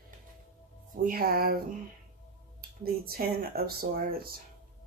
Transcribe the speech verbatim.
We have the Ten of Swords,